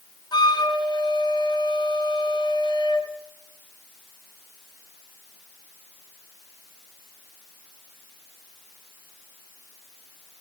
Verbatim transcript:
(no speech)